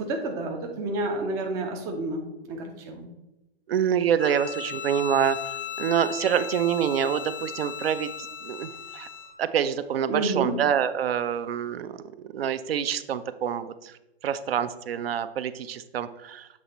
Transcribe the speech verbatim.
Вот это да, вот это меня, наверное, особенно огорчило. Ну, я, да, я вас очень понимаю. Но всё равно, тем не менее, вот, допустим, проявить, м, опять же, таком на большом, Мгм. да, эм, на историческом таком вот пространстве, на политическом.